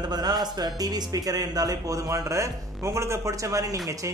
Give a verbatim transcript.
TV ஸ்பீக்கரே இருந்தாலே போதுமான்ற உங்களுக்கு பிடிச்ச மாதிரி நீங்க